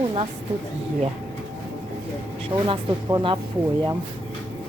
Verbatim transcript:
У нас тут є. Що у нас тут по напоям?